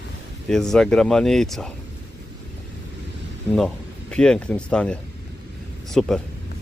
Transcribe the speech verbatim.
Jest zagramanica. No, w pięknym stanie. Super.